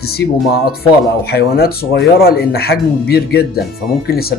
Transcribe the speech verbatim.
تسيبه مع اطفال او حيوانات صغيره لان حجمه كبير جدا فممكن يسبب